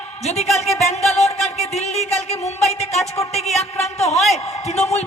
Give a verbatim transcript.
যদি কালকে ব্যাঙ্গালোর, কালকে দিল্লি, কালকে মুম্বাইতে কাজ করতে গিয়ে আক্রান্ত হয় তৃণমূল